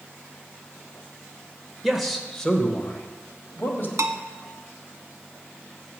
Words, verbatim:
Yes, so do I. What was...